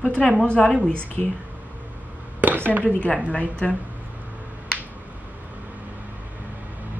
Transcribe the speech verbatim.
Potremmo usare whisky, sempre di Glenlight.